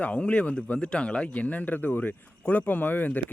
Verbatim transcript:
அவங்களே வந்து வந்துட்டாங்களா என்னன்றது ஒரு குழப்பமாகவே வந்திருக்கு.